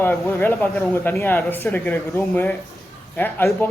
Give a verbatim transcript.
வேலை பார்க்குறவங்க தனியாக ரெஸ்ட் எடுக்கிறதுக்கு ரூமு, அது போக